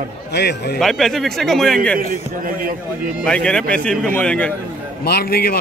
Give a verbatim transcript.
भाई पैसे फिक्स से कम हो जाएंगे, भाई कह रहे हैं पैसे भी कम हो जाएंगे मारने के बाद।